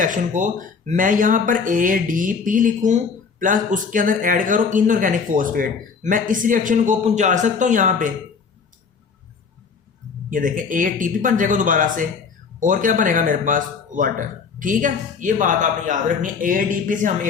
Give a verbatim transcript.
Reaction को मैं यहाँ पर ए डी पी लिखूँ प्लस उसके अंदर ऐड करूँ इनऑर्गेनिक फॉस्फेट, मैं इस रिएक्शन को पहुँचा सकता हूँ यहाँ पे, ये देखें ए टी पी बन जाएगा दोबारा से और क्या बनेगा मेरे पास वाटर। ठीक है, ये बात आपने याद रखनी है, ए डी पी से हम